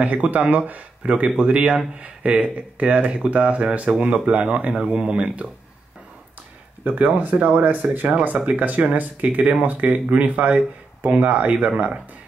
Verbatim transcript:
ejecutando, pero que podrían eh, quedar ejecutadas en el segundo plano en algún momento. Lo que vamos a hacer ahora es seleccionar las aplicaciones que queremos que Greenify ponga a hibernar.